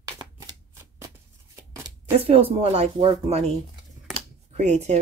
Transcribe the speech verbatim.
This feels more like work, money, creativity.